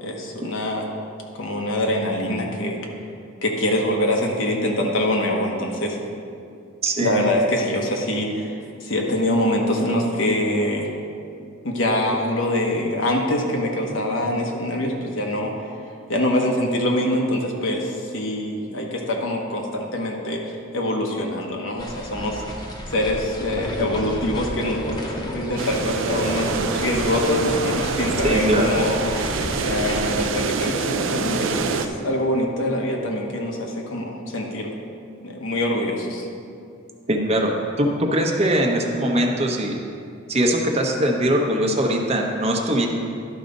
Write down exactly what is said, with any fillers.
Es una, como una adrenalina que, que quieres volver a sentir intentando algo nuevo. Entonces, la Sí, verdad es que sí, o sea, sí, sí he tenido momentos en los que ya lo de antes que me causaban esos nervios, pues ya no, ya no me hacen sentir lo mismo. Entonces, pues sí, hay que estar como constantemente evolucionando, ¿no? O sea, somos seres eh, evolutivos que nos gusta siempre intentar cosas nuevas, riesgosas, sí, siempre claro. como eh, es algo bonito de la vida también que nos hace como sentir eh, muy orgullosos. Sí, claro. ¿Tú, tú crees que en esos momentos, si, si eso que te hace sentir orgulloso ahorita no estuviera